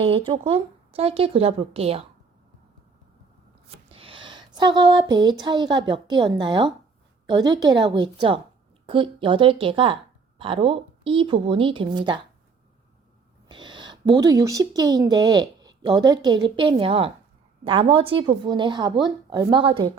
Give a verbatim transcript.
조금 짧게 그려볼게요. 사과와 배의 차이가 몇 개였나요? 여덟 개라고 했죠? 그 여덟 개가 바로 이 부분이 됩니다. 모두 육십 개인데 여덟 개를 빼면 나머지 부분의 합은 얼마가 될까요?